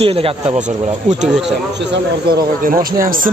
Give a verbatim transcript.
Juda katta bozor bo'ladi, o'ta o'ta. O'shasan arzonroq ekan. Mashina ham